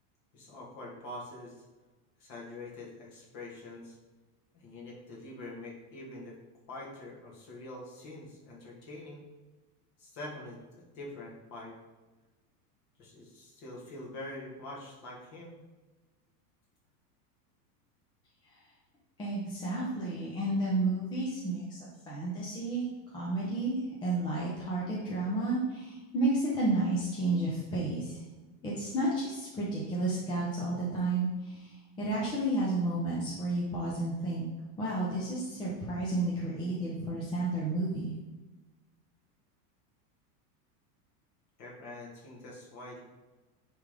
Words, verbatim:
His awkward pauses, exaggerated expressions, and unique delivery make even the quieter or surreal scenes entertaining. It's definitely a different vibe. Just it still feel very much like him. Exactly. And the movie's mix of fantasy, comedy, and light-hearted drama makes it a nice change of pace. It's not just ridiculous gags all the time. It actually has moments where you pause and think, wow, this is surprisingly creative for a Sandler movie. Yep, and I think that's why